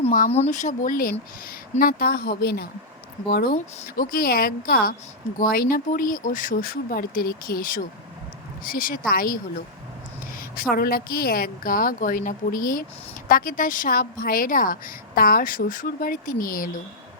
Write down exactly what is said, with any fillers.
মা মনসা বললেন, না তা হবে না, বরং ওকে একগা গয়না পরিয়ে ওর শ্বশুর বাড়িতে রেখে এসো। শেষে তাই হলো। সরলাকে একগা গয়না পরিয়ে তাকে তার সাপ ভাইয়েরা তার শ্বশুর বাড়িতে নিয়ে এলো।